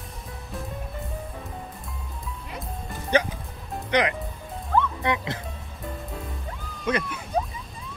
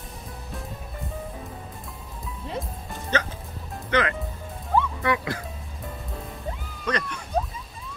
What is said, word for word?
Есть? Да. Давай. О. Окей.